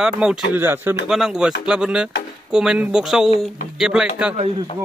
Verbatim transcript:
मावथि गोजा सोरनोबा नांगौबा सिख्लाफोरनो कमेन्ट बक्सआव एप्लाइ